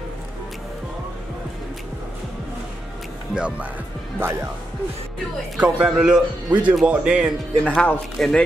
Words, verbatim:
Never mind. Bye, y'all. Come family, look, we just walked in in the house and they